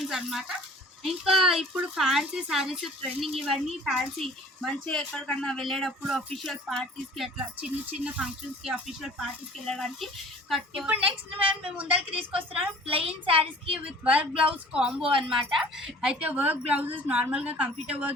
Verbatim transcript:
అన్నమాట. ఇంకా ఇప్పుడు ఫ్యాన్సీ శారీస్ ట్రెండింగ్. ఇవన్నీ ఫ్యాన్సీ మంచిగా ఎక్కడికన్నా వెళ్ళేటప్పుడు అఫీషియల్ పార్టీస్కి అట్లా చిన్న చిన్న ఫంక్షన్స్కి అఫీషియల్ పార్టీస్కి వెళ్ళడానికి కట్. ఇప్పుడు నెక్స్ట్ మేము మేము ముందరికి తీసుకొస్తున్నాం ప్లెయిన్ శారీస్కి విత్ వర్క్ బ్లౌజ్ కాంబో అనమాట. అయితే వర్క్ బ్లౌజెస్ నార్మల్గా కంప్యూటర్ వర్క్